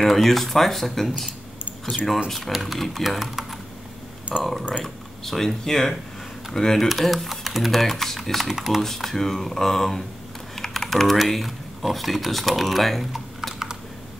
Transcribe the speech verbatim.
And I'll use five seconds because we don't want to spam the A P I. Alright, so in here we're going to do if index is equals to um, array of status.length